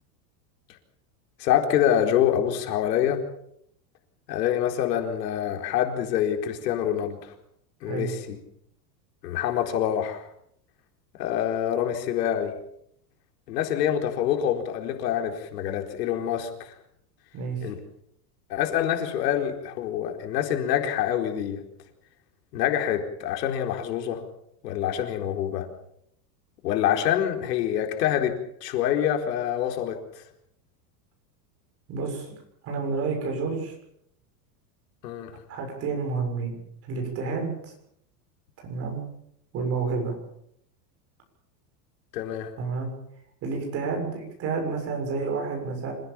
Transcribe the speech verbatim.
ساعات كده يا جو ابص حواليا، الاقي مثلا آه، حد زي كريستيانو رونالدو، ميسي، محمد صلاح، آه، رامي السباعي. الناس اللي هي متفوقة ومتألقة يعني في مجالات ايلون ماسك. ماشي. إن- اسأل نفسي سؤال: هو الناس الناجحة قوي ديت نجحت عشان هي محظوظة، ولا عشان هي موهوبة، ولا عشان هي اجتهدت شوية فوصلت؟ بص، أنا من رأيي كجورج مم. حاجتين مهمين: الاجتهاد، تمام، والموهبة. تمام. تمام. الاجتهاد اجتهاد مثلا زي واحد مثلا